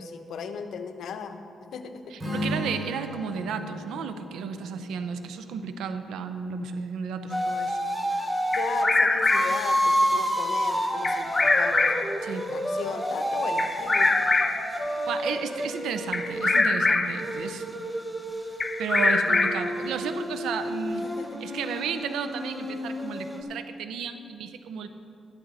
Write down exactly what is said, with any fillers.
si por ahí no entiendes nada. Porque era de, era de como de datos, ¿no? Lo que, lo que estás haciendo. Es que eso es complicado, en plan, la visualización de datos y todo eso. Claro, esa necesidad, cómo poner, cómo simplificar, sí. Acción, está bueno. Bueno, es, es interesante, es interesante. Es, pero es complicado. Lo sé porque, o sea, es que me había intentado también empezar como el de Coursera que tenían y me hice como el